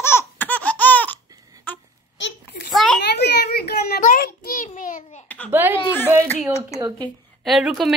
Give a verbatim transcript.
It's never ever gonna birdie. Birdie, birdie. Okay, okay. Uh, रुको मैं